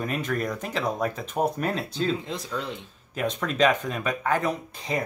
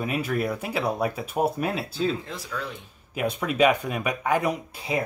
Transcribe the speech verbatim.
an injury, I think at like the twelfth minute too. Mm-hmm. It was early. Yeah, it was pretty bad for them, but I don't care.